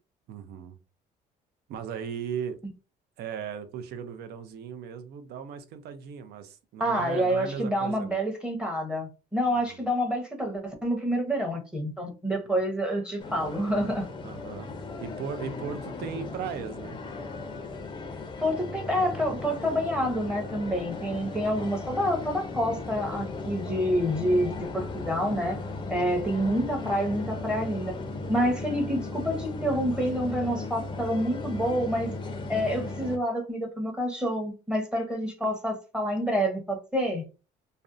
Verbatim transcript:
Uhum. Mas aí, é, depois chega no verãozinho mesmo, dá uma esquentadinha, mas não Ah, e é, aí não eu é a acho que mesma dá uma coisa, né? bela esquentada. Não, acho que dá Uhum. uma bela esquentada. Vai ser meu primeiro verão aqui. Então depois eu te falo. Aham. E, Por- e Porto tem praias, né? Porto tem, é, Pro- Porto é banhado, né, também. Tem, tem algumas, toda, toda a costa aqui de, de, de Portugal, né? É, tem muita praia, muita praia linda. Mas, Felipe, desculpa te interromper, então, o nosso papo estava muito bom, mas é, eu preciso ir lá dar comida pro meu cachorro. Mas espero que a gente possa se falar em breve, pode ser?